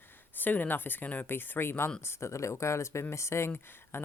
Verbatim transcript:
soon enough it's going to be three months that the little girl has been missing, and